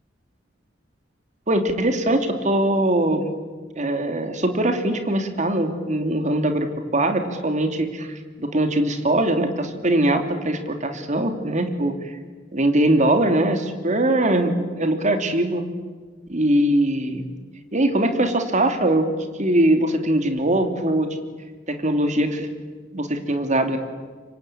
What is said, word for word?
Pô, interessante, eu tô é, super afim de começar no, no ramo da agropecuária, principalmente do plantio de soja, né, que tá super em alta para exportação, né, tipo, vender em dólar, né, é super é lucrativo. E, e aí, como é que foi a sua safra? O que, que você tem de novo, de tecnologia que vocês vocês têm usado aí?